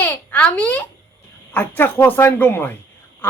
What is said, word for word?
আমি আচ্ছা কোসাইন গো মাই